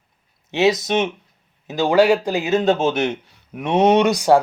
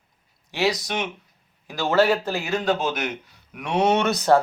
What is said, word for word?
இயேசு இந்த உலகத்தில் இருந்தபோது நூறு சத